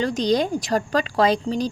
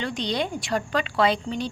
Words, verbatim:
আলু দিয়ে ঝটপট কয়েক মিনিট